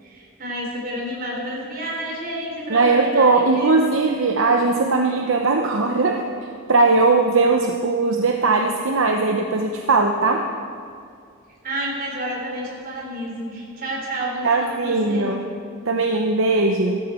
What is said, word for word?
Ai, super animada para as viagens, para Ah, eu tô. aproveitar. Inclusive, a agência tá me ligando agora pra eu ver os, os detalhes finais. Aí depois eu te falo, tá? Ai, tá joia, eu também te atualizo. Tchau, tchau, bom falar com você. Tchauzinho. Também um beijo.